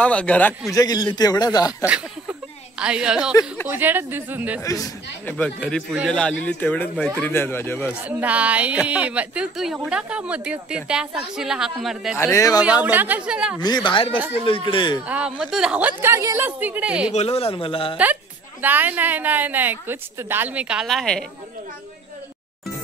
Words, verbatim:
घरात पूजा केली तेवढाच उजेडच दिसून देतो बघ. घरी पूजेला आलेली तेवढेच मैत्रिणी आहेत माझ्या बस. नाही तू एवढा का मध्ये त्या साक्षीला हाक मारताय. अरे बाबा कशाला मी बाहेर बसलेलो इकडे. हा मग तू धावत का गेलास तिकडे. बोलवलं मला. नाही नाही नाही नाही कुछ तो दाल में काला है.